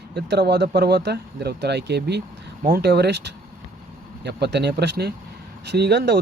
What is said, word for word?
ಎತ್ತರವಾದ ಪರ್ವತ, ಇದರ ಉತ್ತರ ಆಯ್ಕೆ ಬಿ ಮೌಂಟ್ ಎವರೆಸ್ಟ್. ಎಪ್ಪತ್ತನೇ ಪ್ರಶ್ನೆ, ಶ್ರೀಗಂಧ